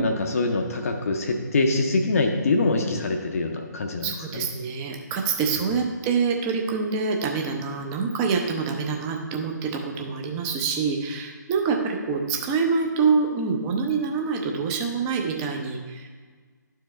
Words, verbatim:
なんかそういうのを高く設定しすぎないっていうのも意識されてるような感じなんでそうですかね？すね。かつてそうやって取り組んでダメだな、何回やってもダメだなって思ってたこともありますし、なんかやっぱりこう使えないと、うん、ものにならないとどうしようもないみたいに